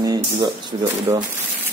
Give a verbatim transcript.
Ini juga sudah udah